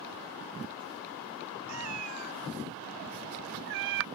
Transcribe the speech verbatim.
(no speech)